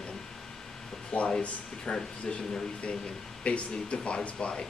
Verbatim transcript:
and applies the current position and everything, and basically divides by